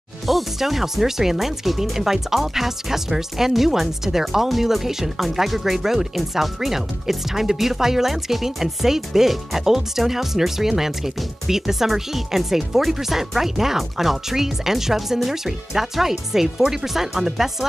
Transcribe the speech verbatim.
Old Stonehouse Nursery and Landscaping invites all past customers and new ones to their all-new location on Geiger Grade Road in South Reno. It's time to beautify your landscaping and save big at Old Stonehouse Nursery and Landscaping. Beat the summer heat and save forty percent right now on all trees and shrubs in the nursery. That's right, save forty percent on the best selection